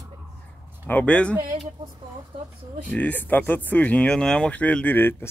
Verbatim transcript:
Ah, o beijo? O beijo pros povos, todo sujo. Isso, tá todo sujinho, eu não ia mostrar ele direito.